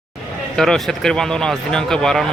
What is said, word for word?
तर शेतकरी बांधवांनो आज दिनांक बारा